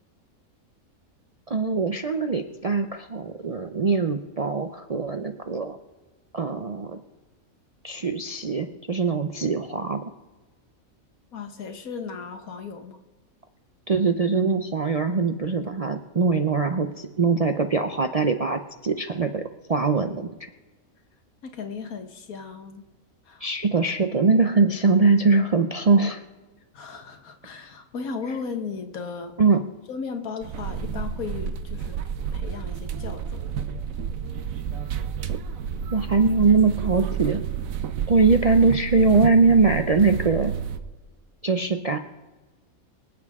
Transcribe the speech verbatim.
嗯，我上个礼拜烤了面包和那个呃曲奇，就是那种挤花的。哇塞，是拿黄油吗？对对对，就那种黄油，然后你不是把它弄一弄，然后挤弄在一个裱花袋里，把它挤成那个有花纹的那种。那肯定很香。是的，是的，那个很香，但是就是很胖。我想问问你的，嗯，做面包的话，一般会就是培养一些教程。我还没有那么高级，我一般都是用外面买的那个，就是擀